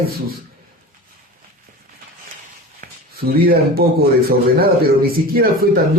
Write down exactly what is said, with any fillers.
Sus, su vida un poco desordenada, pero ni siquiera fue tan